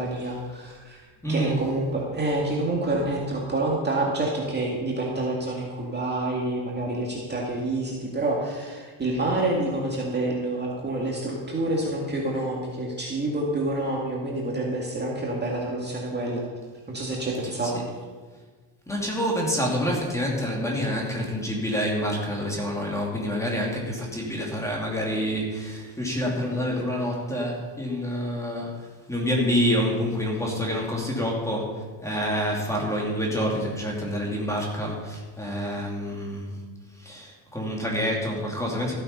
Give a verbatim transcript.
Che Mh. comunque eh, che comunque è troppo lonta certo che dipende dalle zone in cui vai, magari le città che visiti, però il mare dicono sia bello, alcune le strutture sono più economiche, il cibo è più economico, quindi potrebbe essere anche una bella soluzione quella. Non so se ci hai Sì. pensato. Non ci avevo pensato, però effettivamente l'Albania è anche raggiungibile in barca da dove siamo noi, no? Quindi magari è anche più fattibile fare, magari riuscire a prenotare per una notte in, eh, in un B and B o comunque in un posto che non costi troppo, e farlo in due giorni, semplicemente andare lì in barca, ehm, con un traghetto o qualcosa. Penso